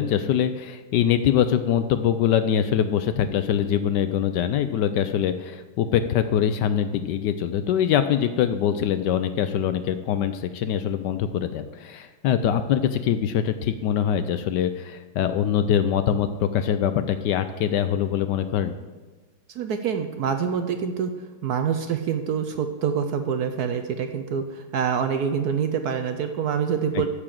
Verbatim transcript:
যে আসলে এই নেতিবাচক মন্তব্যগুলা নিয়ে আসলে বসে থাকলে আসলে জীবনে এগোনো যায় না। এগুলোকে আসলে উপেক্ষা করেই সামনের দিকে এগিয়ে চলতে হয়। তো এই যে আপনি যে একটু আগে বলছিলেন যে অনেকে আসলে অনেকের কমেন্ট সেকশনই আসলে বন্ধ করে দেন। হ্যাঁ, তো আপনার কাছে কি এই বিষয়টা ঠিক মনে হয় যে আসলে আ অন্যদের মতামত প্রকাশের ব্যাপারটা কি আটকে দেয়া হলো বলে মনে করেন? আসলে দেখেন মাঝে মধ্যে কিন্তু মানুষরা কিন্তু সত্য কথা বলে ফেলে যেটা কিন্তু আ অনেকে কিন্তু নিতে পারে না। যেরকম আমি যদি বলি